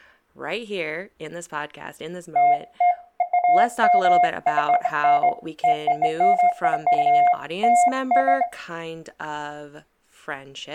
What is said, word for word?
right here in this podcast, in this moment, let's talk a little bit about how we can move from being an audience member kind of friendship